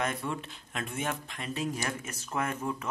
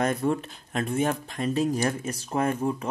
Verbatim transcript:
square root, and we are finding here a square root of